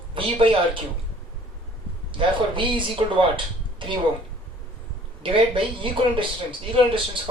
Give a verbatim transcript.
V by R cube. Therefore V is equal to what? three ohm. Divide by equivalent resistance. Equivalent resistance